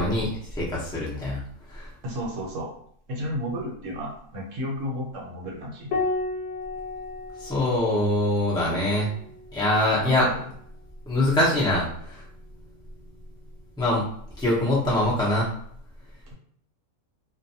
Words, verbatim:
に生活するみたいな。そうそうそう。え、ちなみに戻るっていうのは、記憶を持ったら戻る感じ？そうだね。いや、いや、難しいな。まあ、記憶持ったままかな。